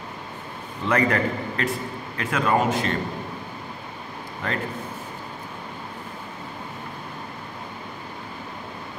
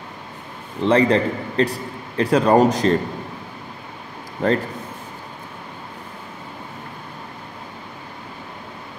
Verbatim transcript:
like that. It's it's a round shape, right?